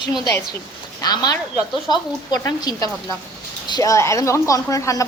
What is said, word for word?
মধ্যে আইসক্রিম আমার যত সব উটপটাং চিন্তা ভাবনা একদম যখন কনকনে ঠান্ডা